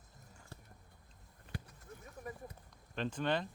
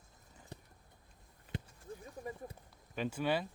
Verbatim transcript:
무조건 멘트. 멘트맨?